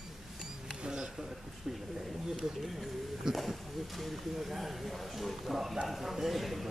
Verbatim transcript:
No,